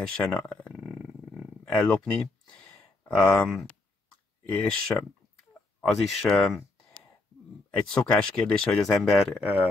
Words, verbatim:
lehessen ellopni, és az is egy szokás kérdése, hogy az ember